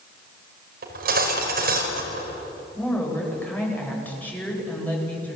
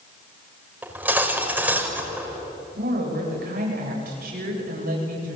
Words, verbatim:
Moreover, the kind act cheered and led me through